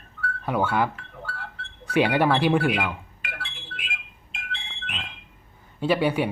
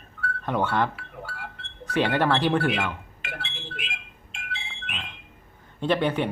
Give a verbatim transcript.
ฮัลโหลครับเสียงก็จะมาที่มือถือเราอ่านี่จะเป็นเสียง